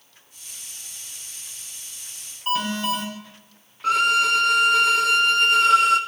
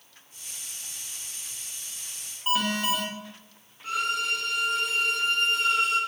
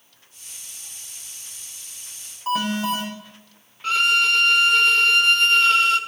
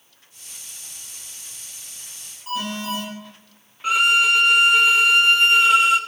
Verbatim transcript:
(no speech)